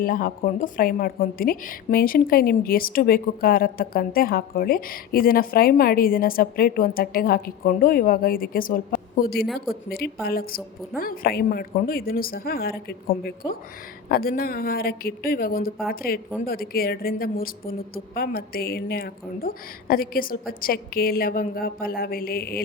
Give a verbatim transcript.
ಎಲ್ಲ ಹಾಕ್ಕೊಂಡು ಫ್ರೈ ಮಾಡ್ಕೊತೀನಿ. ಮೆಣಸಿನ್ಕಾಯಿ ನಿಮ್ಗೆ ಎಷ್ಟು ಬೇಕು ಖಾರ ತಕ್ಕಂತೆ ಹಾಕ್ಕೊಳ್ಳಿ. ಇದನ್ನು ಫ್ರೈ ಮಾಡಿ ಇದನ್ನು ಸಪ್ರೇಟ್ ಒಂದು ತಟ್ಟೆಗೆ ಹಾಕಿಕೊಂಡು ಇವಾಗ ಇದಕ್ಕೆ ಸ್ವಲ್ಪ ಪುದೀನ, ಕೊತ್ತಂಬರಿ, ಪಾಲಕ್ ಸೊಪ್ಪನ್ನ ಫ್ರೈ ಮಾಡಿಕೊಂಡು ಇದನ್ನು ಸಹ ಆರಕ್ಕೆ ಇಟ್ಕೊಬೇಕು. ಅದನ್ನು ಆರಕ್ಕಿಟ್ಟು ಇವಾಗ ಒಂದು ಪಾತ್ರೆ ಇಟ್ಕೊಂಡು ಅದಕ್ಕೆ ಎರಡರಿಂದ ಮೂರು ಸ್ಪೂನು ತುಪ್ಪ ಮತ್ತು ಎಣ್ಣೆ ಹಾಕ್ಕೊಂಡು ಅದಕ್ಕೆ ಸ್ವಲ್ಪ ಚಕ್ಕೆ, ಲವಂಗ, ಪಲಾವ್ ಎಲೆ